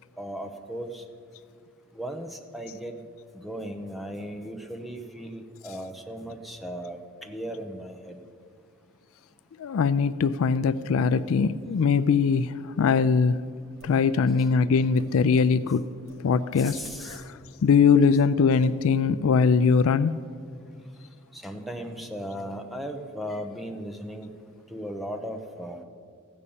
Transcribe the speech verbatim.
Uh, of course, once I get going, I usually feel uh, so much uh, clear in my head. I need to find that clarity. Maybe I'll try running again with a really good podcast. Do you listen to anything while you run? Sometimes uh, I've uh, been listening to a lot of uh,